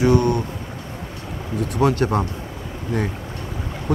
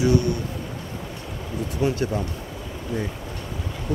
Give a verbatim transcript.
주 이제 두 번째 밤. 네.